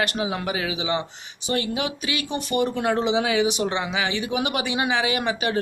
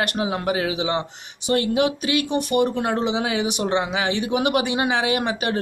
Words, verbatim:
Rational number எழுதலாம். So இங்கே த்ரீக்கும் ஃபோருக்கும் நடுவில் தானே எழுத சொல்கிறாங்க. இதுக்கு வந்து பார்த்தீங்கன்னா நிறைய மெத்தட்